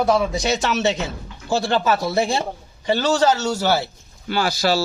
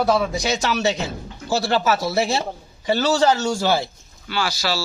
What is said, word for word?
দাদা দেশে চাম দেখেন কতটা পাতল দেখেন লুজ আর লুজ ভাই মাশাআল্লাহ।